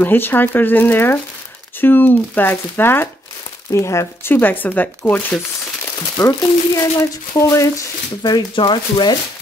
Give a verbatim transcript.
Hitchhikers in there. Two bags of that. We have two bags of that gorgeous burgundy, I like to call it. A very dark red.